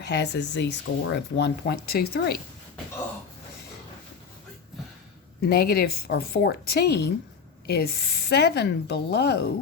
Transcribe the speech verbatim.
has a z-score of one point two three. Negative or fourteen is seven below